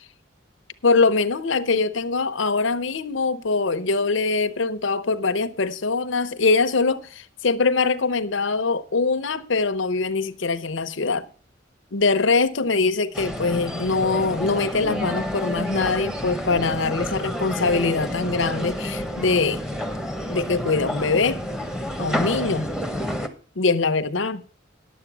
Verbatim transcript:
Por lo menos la que yo tengo ahora mismo, por, yo le he preguntado por varias personas y ella solo siempre me ha recomendado una, pero no vive ni siquiera aquí en la ciudad. De resto me dice que pues no, no mete las manos por más nadie pues para darle esa responsabilidad tan grande de, de que cuida a un bebé, a un niño. Y es la verdad.